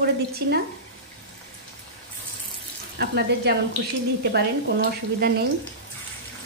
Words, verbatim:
করে দিচ্ছি না, আপনাদের যেমন খুশি দিতে পারেন, কোনো অসুবিধা নেই।